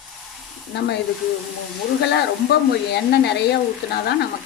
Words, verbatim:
நம்ம இதுக்கு முருகலாக ரொம்ப எண்ணெய் நிறையா ஊற்றினா தான் நமக்கு